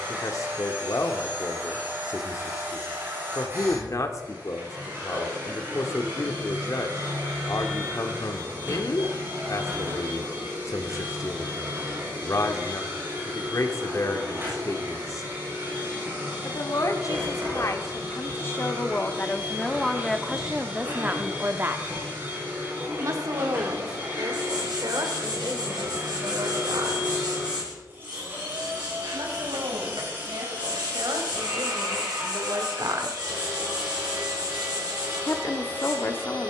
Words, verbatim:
because spoke well like Grover, says Mister Speak. For who would not speak well in such a college, and before so beautiful a judge? Are you come from England? asked the lady, said Mister Steele, rising up with great severity and stately. But the Lord Jesus Christ had come to show the world that it was no longer a question of this mountain or that. Must the Lord show us the nations the Lord God? Must the Lord therefore show us the nations the Lord God? Kept in the silver cylinder.